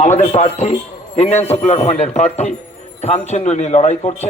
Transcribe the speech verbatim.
আমাদের প্রার্থী Indian secular ফ্রন্টের প্রার্থী খামচন্দ্র নিয়ে লড়াই করছে।